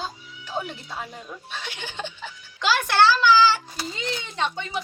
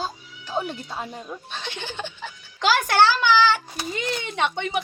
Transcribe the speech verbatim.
Kaon lagi taan na ron. Ko, salamat! Yin! Ako'y